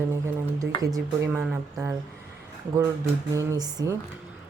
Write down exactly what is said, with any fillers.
এখানে আমি দুই কেজি পরিমাণ আপনার গরুর দুধ নিয়ে নিচ্ছি।